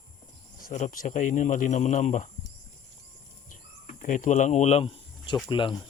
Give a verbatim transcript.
Sarap siya kainin, malinaw-namba. Kahit walang ulam, chok lang.